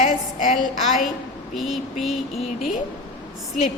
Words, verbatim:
S L I P P E D, slip.